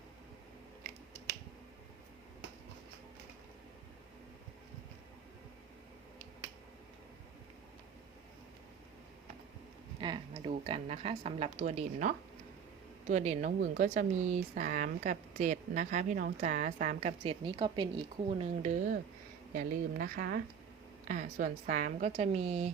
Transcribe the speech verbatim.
อ่ะมาดูกันนะคะสำหรับตัวเด่นเนาะตัวเด่นน้องวึงก็จะมีสามกับเจ็ดนะคะพี่น้องจ๋าสามกับเจ็ดนี้ก็เป็นอีกคู่หนึ่งเด้ออย่าลืมนะคะอ่าส่วนสามก็จะมี